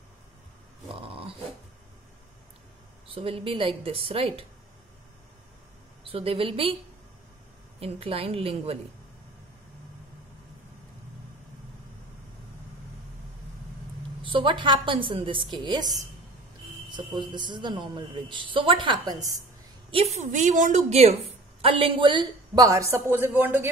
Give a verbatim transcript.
uh, so will be like this, right? So they will be inclined lingually. So what happens in this case? Suppose this is the normal ridge. So what happens? If we want to give a lingual bar, suppose if we want to give